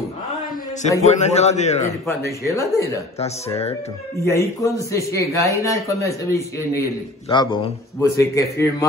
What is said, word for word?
Você aí põe na geladeira. Ele põe na geladeira. Tá certo. E aí quando você chegar, aí nós começamos a mexer nele. Tá bom. Você quer firmar?